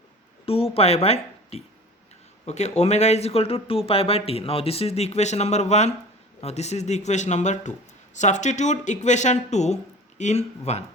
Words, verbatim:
two pi by t. Okay, omega is equal to two pi by t. Now this is the equation number one. Now this is the equation number two. Substitute equation two in one.